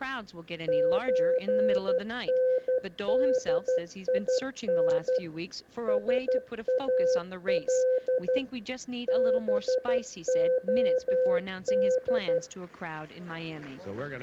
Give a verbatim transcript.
crowds will get any larger in the middle of the night. But Dole himself says he's been searching the last few weeks for a way to put a focus on the race. We think we just need a little more spice, he said, minutes before announcing his plans to a crowd in Miami. So we're gonna